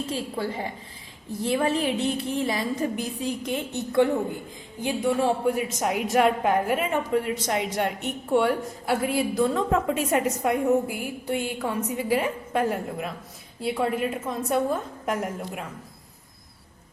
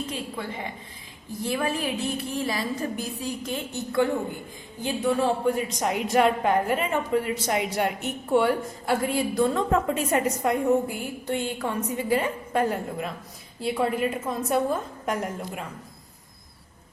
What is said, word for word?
के इक्वल है, ये वाली एडी की लेंथ बी सी के इक्वल होगी। ये दोनों opposite sides are parallel and opposite sides are equal. अगर ये दोनों प्रॉपर्टी सेटिस्फाई होगी तो ये कौन सी फिगर है? पैरेललोग्राम। ये कोऑर्डिनेटर कौन सा हुआ? पैरेललोग्राम।